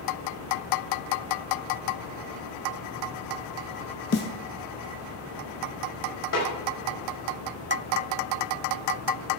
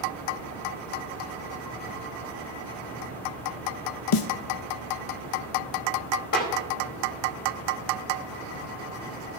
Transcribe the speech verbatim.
(no speech)